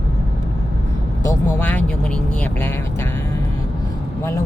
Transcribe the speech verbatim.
ตกเมื่อวานอยู่มื้อนี้เงียบแล้วจ้าวันละ